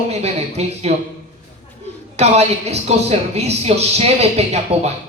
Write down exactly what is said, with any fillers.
mi beneficio. Caballeresco servicio, cheve peñapobay.